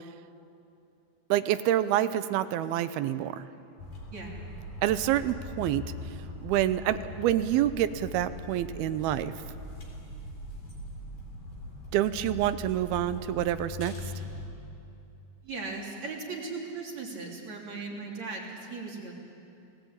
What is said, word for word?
like, if their life is not their life anymore. Yeah. At a certain point, when I when you get to that point in life, don't you want to move on to whatever's next? Yes, and it's been two Christmases where my my dad, because he was a